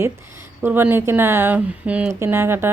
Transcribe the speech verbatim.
কুরবানির কেনা কেনাকাটা